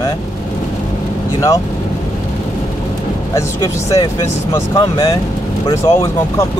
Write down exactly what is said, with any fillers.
man. You know? As the scriptures say, offenses must come, man. But it's always gonna come through